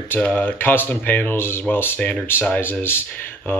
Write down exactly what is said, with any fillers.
Uh, custom panels as well as standard sizes. Uh,